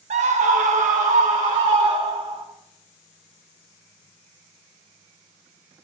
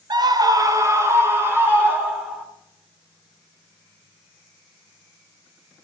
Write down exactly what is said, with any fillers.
(no speech)